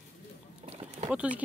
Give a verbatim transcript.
otuz iki